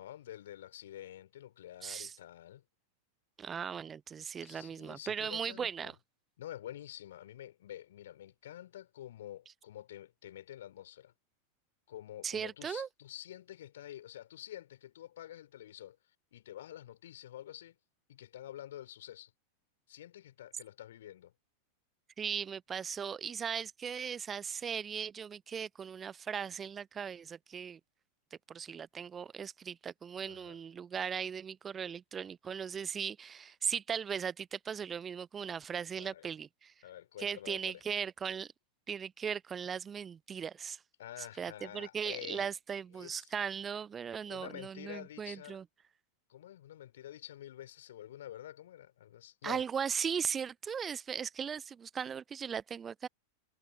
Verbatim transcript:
¿no? Del, del accidente nuclear y tal. Ah, bueno, entonces sí es la Sí, misma, pero muy simplemente, buena. no, es buenísima. A mí me, ve, mira, me encanta cómo, cómo te, te mete en la atmósfera. Como, como tú, ¿Cierto? s- tú sientes que estás ahí, o sea, tú sientes que tú apagas el televisor y te vas a las noticias o algo así y que están hablando del suceso. Sientes que, está, que lo estás viviendo. Sí, me pasó. Y sabes que de esa serie yo me quedé con una frase en la cabeza que de por sí la tengo escrita como en Ajá. un lugar ahí de mi correo electrónico. No sé si, si tal vez a ti te pasó lo mismo con una frase de A la ver, peli, a ver, que cuéntame a ver cuál tiene es. que ver con, tiene que ver con las mentiras. Espérate Ajá, porque la ey, estoy buscando, pero una no, no, no mentira dicha, encuentro. ¿cómo es? Una mentira dicha mil veces se vuelve una verdad, ¿cómo era? Algo así. No, Algo así, ¿cierto? Es, es que la estoy buscando porque yo la tengo acá.